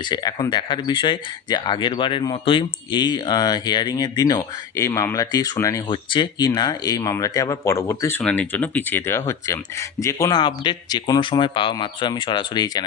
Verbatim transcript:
এখন দেখার বিষয় যে আগের বারের মতোই এই হিয়ারিংয়ের দিনেও এই মামলাটি শুনানি হচ্ছে কি না, এই মামলাটি আবার পরবর্তী শুনানির জন্য পিছিয়ে দেওয়া হচ্ছে। যে কোনো আপডেট যে কোনো সময় পাওয়া মাত্র আমি সরাসরি এই চ্যানেল